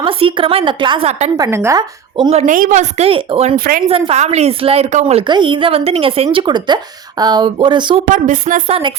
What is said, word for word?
நம்ம சீக்கிரமாக இந்த கிளாஸ் அட்டன் பண்ணுங்கள். உங்கள் நெய்பர்ஸ்க்கு ஒன் ஃப்ரெண்ட்ஸ் அண்ட் ஃபேமிலிஸில் இருக்கவங்களுக்கு இதை வந்து நீங்கள் செஞ்சு கொடுத்து ஒரு சூப்பர் பிஸ்னஸாக நெக்ஸ்ட்